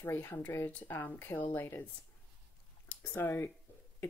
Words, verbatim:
three hundred um, kiloliters. So